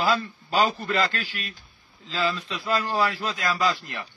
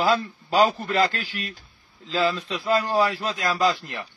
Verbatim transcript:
هەم باوکو براکەشی لە مستەشفان و ئەوانیش وەزعیان باش نییە.